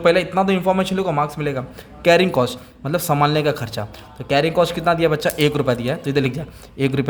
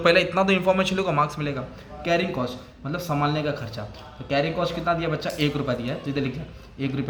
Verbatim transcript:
पहले इतना तो इन्फॉर्मेशन लो, मार्क्स मिलेगा। कैरिंग कॉस्ट मतलब संभालने का खर्चा, तो कैरिंग कॉस्ट कितना दिया बच्चा, एक रुपया दिया है, तो इधर लिख दिया एक रुपया